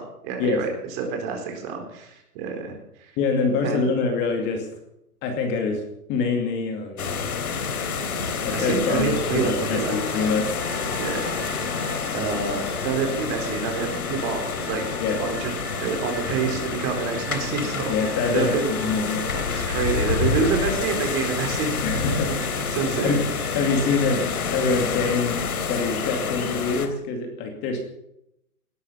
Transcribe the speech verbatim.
Yeah, yes. You're right. It's a fantastic song. Yeah. Yeah, then Barcelona and, really just, I think it was mainly um, another Messi, another people like yeah. on just on the pace to become the next Messi. So yeah, that is it's crazy. There's a Messi, they need a Messi. So have, have you seen that everyone saying that he's got twenty years? Because like there's